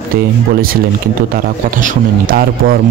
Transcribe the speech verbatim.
বলেছিলেন, কিন্তু তারা কথা শুনেনি। তারপর